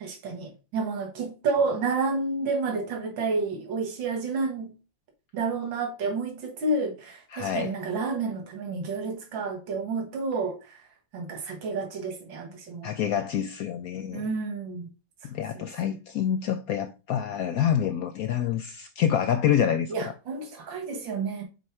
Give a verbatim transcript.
確かに。でも、きっと、並んでまで食べたい美味しい味なんだろうなって思いつつ、確はい。かになんかラーメンのために行列かって思うと、なんか避けがちですね、私も。避けがちっすようね。ん。そうで、あとそうそう。最近ちょっとやっぱラーメンの値段結構上がってるじゃないですいや、か。ほんと高いですよね。